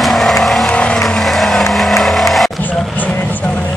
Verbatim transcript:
(no speech)